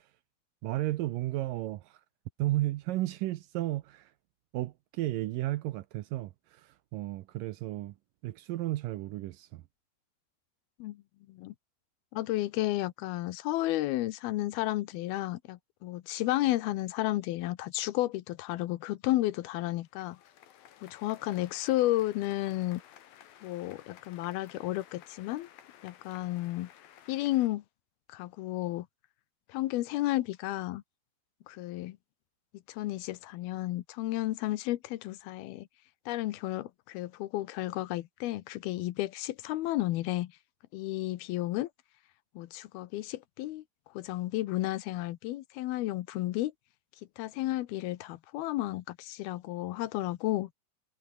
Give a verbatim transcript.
말해도 뭔가 어 너무 현실성 없게 얘기할 것 같아서 어 그래서 액수로는 잘 모르겠어. 음. 나도 이게 약간 서울 사는 사람들이랑 약 뭐 지방에 사는 사람들이랑 다 주거비도 다르고 교통비도 다르니까 뭐 정확한 액수는 뭐 약간 말하기 어렵겠지만 약간 일 인 가구 평균 생활비가 그 이천이십사 년 청년삼 실태조사에 따른 결, 그 보고 결과가 있대. 그게 이백십삼만 원이래. 이 비용은 뭐 주거비, 식비, 고정비, 문화생활비, 생활용품비, 기타 생활비를 다 포함한 값이라고 하더라고.